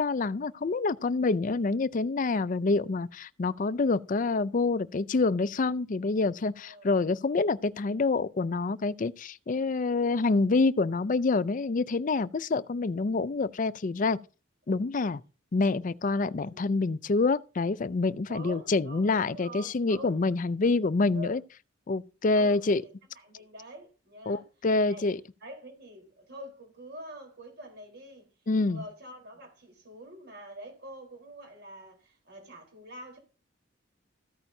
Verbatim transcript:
lo lắng là không biết là con mình á, nó như thế nào, rồi liệu mà nó có được ờ, vô được cái trường đấy không, thì bây giờ khe- rồi cái không biết là cái thái độ của nó, cái cái, cái hành vi của nó bây giờ đấy như thế nào, cứ sợ con mình nó ngỗ ngược ra. Thì ra đúng là mẹ phải coi lại bản thân mình trước đấy, phải mình cũng phải điều chỉnh lại cái cái suy nghĩ của mình, hành vi của mình nữa. Ok chị. Ừm, nhắc lại mình đấy nhá. Ok chị. Này, đấy, thế thì thôi cứ cứ, ơ, cuối tuần này đi, Ừ. rồi cho nó gặp chị Xuống, mà đấy cô cũng, gọi là, ờ, trả thù lao cho